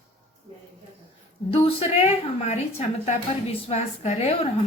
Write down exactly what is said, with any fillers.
दूसरे हमारी क्षमता पर विश्वास करें और हम